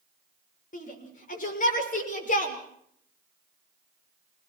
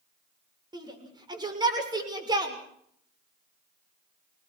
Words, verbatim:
Leaving, and you'll never see me again!